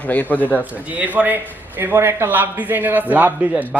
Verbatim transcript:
এরপর যেটা আছে জি এরপরে এরপরে একটা লাভ ডিজাইনের আছে লাভ ডিজাইন